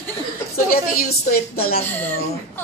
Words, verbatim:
So getting used to it na lang, no?